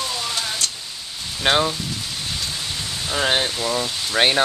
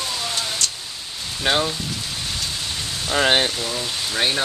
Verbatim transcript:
No? Alright, well, rain on.